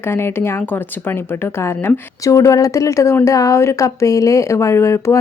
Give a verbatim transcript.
ായിട്ട് ഞാൻ കുറച്ച് പണിപ്പെട്ടു. കാരണം ചൂടുവെള്ളത്തിലിട്ടത് കൊണ്ട് ആ ഒരു കപ്പയിൽ വഴുവഴുപ്പ്